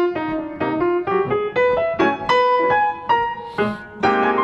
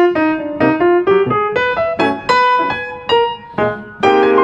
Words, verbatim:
(no speech)